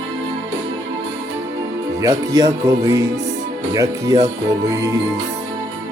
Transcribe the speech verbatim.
Як я колись, як я колись,